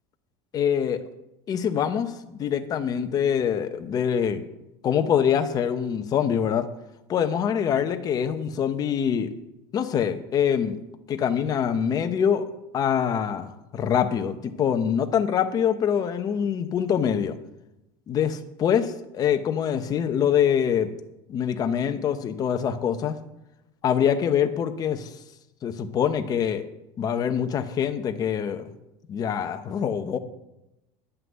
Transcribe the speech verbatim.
Eh, y si vamos directamente de cómo podría ser un zombie, ¿verdad? Podemos agregarle que es un zombie, no sé, em, que camina medio a rápido, tipo no tan rápido, pero en un punto medio. Después, eh, como decir, lo de medicamentos y todas esas cosas, habría que ver porque s- se supone que va a haber mucha gente que ya robó.